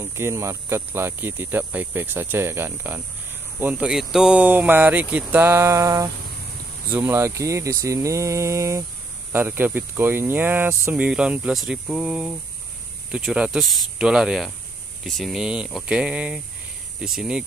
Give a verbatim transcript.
Mungkin market lagi tidak baik-baik saja ya kan-kan. Untuk itu mari kita zoom lagi di sini. Harga Bitcoinnya sembilan belas ribu tujuh ratus dolar ya. Di sini oke. Di sini